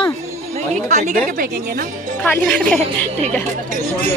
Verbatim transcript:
नहीं खाली करके फेंकेंगे ना, खाली करके, ठीक है।